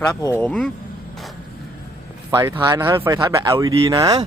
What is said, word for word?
ครับผมไฟท้ายนะครับไฟท้ายแบบ แอล อี ดี นะ